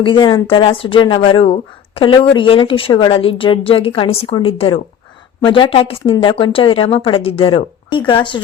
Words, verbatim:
ಮುಗಿದ ನಂತರ ಸೃಜನ್ ಅವರು ಕೆಲವು ರಿಯಾಲಿಟಿ ಶೋಗಳಲ್ಲಿ ಜಡ್ಜ್ ಆಗಿ ಕಾಣಿಸಿಕೊಂಡಿದ್ದರು. ಮಜಾ ಟಾಕೀಸ್ನಿಂದ ಕೊಂಚ ವಿರಾಮ ಪಡೆದಿದ್ದರು. ಈಗ